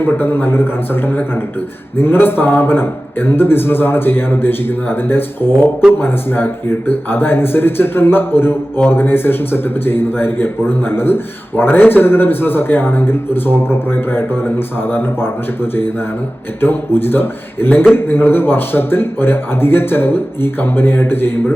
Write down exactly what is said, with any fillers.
പെട്ടെന്ന് നല്ലൊരു കൺസൾട്ടന്റിനെ കണ്ടിട്ട് നിങ്ങളുടെ സ്ഥാപനം എന്ത് ബിസിനസ്സാണ് ചെയ്യാൻ ഉദ്ദേശിക്കുന്നത് അതിന്റെ സ്കോപ്പ് മനസ്സിലാക്കിയിട്ട് അതനുസരിച്ചിട്ടുള്ള ഒരു ഓർഗനൈസേഷൻ സെറ്റപ്പ് ചെയ്യുന്നതായിരിക്കും എപ്പോഴും നല്ലത്. വളരെ ചെറുകിട ബിസിനസ് ഒക്കെ ആണെങ്കിൽ ഒരു സോൾ പ്രൊപ്പറേറ്റർ ആയിട്ടോ അല്ലെങ്കിൽ സാധാരണ പാർട്ട്ണർഷിപ്പോ ചെയ്യുന്നതാണ് ഏറ്റവും ഉചിതം. ഇല്ലെങ്കിൽ നിങ്ങൾക്ക് വർഷത്തിൽ ഒരു അധിക ചെലവ് ഈ കമ്പനിയായിട്ട് ചെയ്യുമ്പോൾ